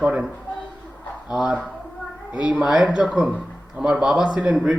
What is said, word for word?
করেন। আর এই মায়ের যখন, আমার বাবা ছিলেন